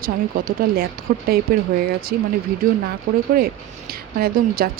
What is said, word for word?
আমি কতটা ল্যাথখোর টাইপের হয়ে গেছি, মানে ভিডিও না করে করে মানে একদম যাচ্ছে